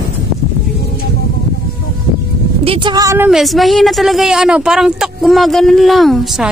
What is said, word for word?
Di, tsaka ano, miss, mahina talaga yung ano, parang tok, gumaganon lang.